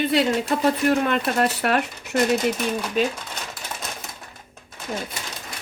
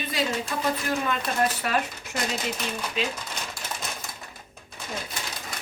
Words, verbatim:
Üzerini kapatıyorum arkadaşlar. Şöyle dediğim gibi. Evet.